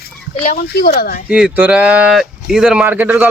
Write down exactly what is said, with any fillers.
এখন কি করা যায়? কি তোরা ঈদের মার্কেটের